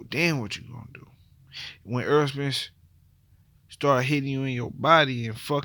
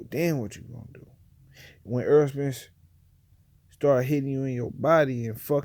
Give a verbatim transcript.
But then what you gonna do? When Errol Spence start hitting you in your body and fucking